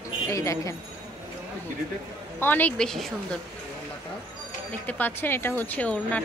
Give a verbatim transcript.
এই দেখেন অনেক বেশি সুন্দর দেখতে পাচ্ছেন, এটা হচ্ছে ওড়না।